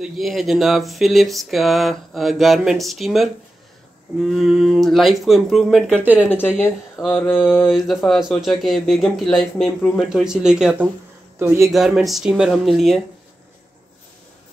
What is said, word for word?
तो ये है जनाब फ़िलिप्स का गारमेंट स्टीमर। लाइफ को इम्प्रूवमेंट करते रहना चाहिए और इस दफ़ा सोचा कि बेगम की लाइफ में इम्प्रूवमेंट थोड़ी सी लेके आता हूँ, तो ये गारमेंट स्टीमर हमने लिए।